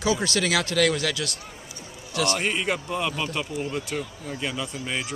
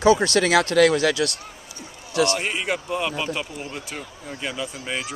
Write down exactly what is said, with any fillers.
Coker sitting out today, was that just... just uh, he, he got uh, bumped up a little bit too. You know, again, nothing major.